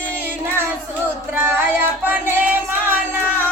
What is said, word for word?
सूत्र अपने